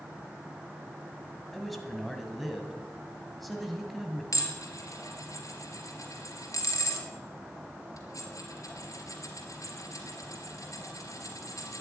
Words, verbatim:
I wish Bernard had lived, so that he could have...